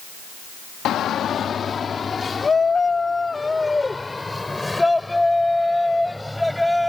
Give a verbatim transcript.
(no speech)